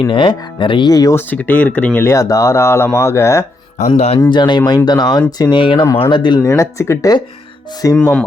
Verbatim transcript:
நிறைய யோசிச்சுக்கிட்டே இருக்கிறீங்க இல்லையா? தாராளமாக அந்த அஞ்சனை மைந்தன் ஆஞ்சநேயனை மனதில் நினைச்சுக்கிட்டு சிம்மம்